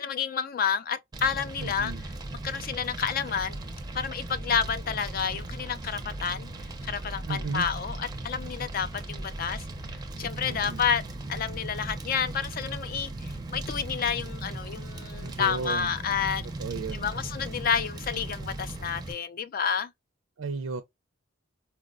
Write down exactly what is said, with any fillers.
maging mangmang at alam nila, Hmm. magkaroon sila ng kaalaman para maipaglaban talaga yung kanilang karapatan, karapatang Mm. pantao at alam nila dapat yung batas. Siyempre Mm. dapat alam nila lahat 'yan para sa gano'n mai maituwid nila yung ano, yung Yun, tama at totoo 'di yun. ba, masunod nila yung saligang batas natin, 'di ba? Ayu